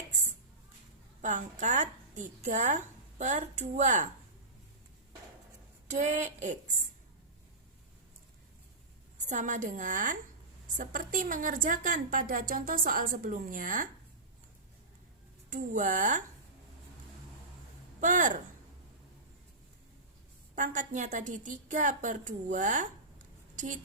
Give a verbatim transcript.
X pangkat tiga per dua dx sama dengan seperti mengerjakan pada contoh soal sebelumnya, dua per pangkatnya tadi tiga per dua